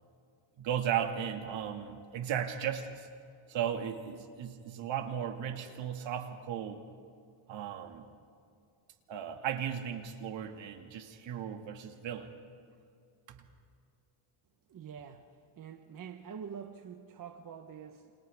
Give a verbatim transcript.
goes out and um, exacts justice. So it, it's, it's, it's a lot more rich philosophical um, uh, ideas being explored than just hero versus villain. Yeah, and man, I would love to talk about this